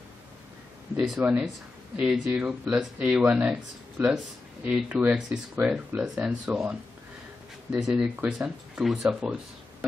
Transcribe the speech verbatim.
This one is a zero plus a one x plus a two x square plus and so on. This is equation two, suppose.